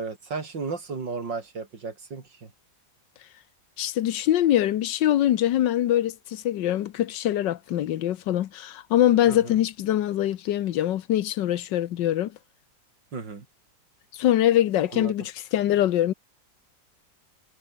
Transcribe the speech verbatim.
Evet, sen şimdi nasıl normal şey yapacaksın ki? İşte düşünemiyorum. Bir şey olunca hemen böyle strese giriyorum. Bu kötü şeyler aklıma geliyor falan. Ama ben Hı zaten hı. hiçbir zaman zayıflayamayacağım. Of ne için uğraşıyorum diyorum. Hı hı. Sonra eve giderken bir Anladım. buçuk İskender alıyorum.